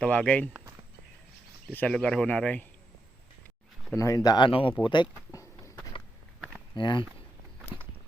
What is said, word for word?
tawagin. Ito sa lugar ho na rin. Ito na yung daan o, putik. Ayan.